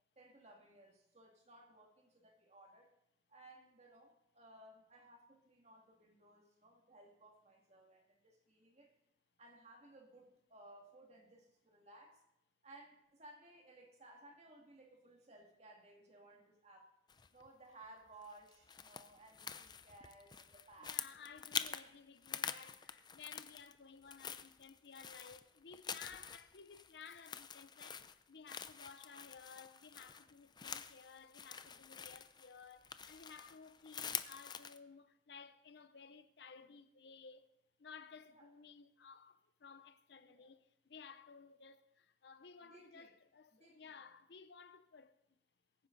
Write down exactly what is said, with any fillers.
ten to eleven years, so it's not working, so that we ordered. And you know um, I have to clean all the windows, you know with the help of my servant. I'm just cleaning it and having a good uh, food and just relax. And Sunday, uh, like Sa- Sunday will be like a full self-care day, which I want to have, you know the hair wash, you know and the skincare and the Yeah, packs. I do agree with you that when we are going on our weekends, we are like we plan actually we plan our weekends like we have to wash our hairs, we have to do skincare, we have to do hair care, and we have to clean our room like in a very tidy way, not just Yeah, grooming uh, from externally. We have to just uh, we want to just deeply, uh, s- deeply. yeah we want to put